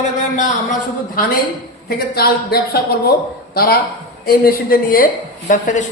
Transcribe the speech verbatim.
না আমরা শুধু ধানেই থেকে চাল ব্যবসা করব, তারা এই মেশিনটা নিয়ে ব্যবসাটা